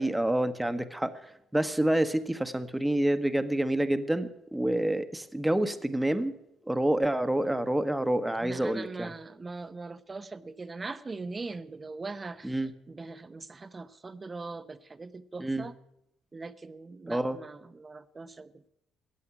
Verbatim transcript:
حقيقة آه، أنتِ عندِك حق. بس بقى يا ستي فسانتوريني ديّة بجد جميلة جدًا، واست جو استجمام رائع، رائع، رائع، رائع، لأ عايز أقول أنا لِك يعني. ما ما ما رُحتهاش قبل كده، أنا عارفة اليونان بجوّها، إمم، بمساحاتها الخضرا، بالحاجات إمم، التحفة، لكن لأ آه. ما ما رُحتهاش قبل كده.